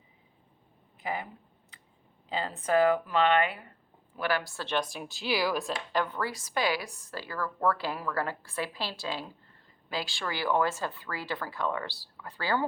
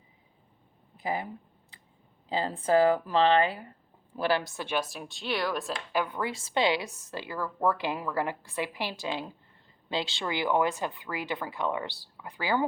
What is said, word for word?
Okay? And so my, what I'm suggesting to you is that every space that you're working, we're going to say painting, make sure you always have three different colors, or three or more.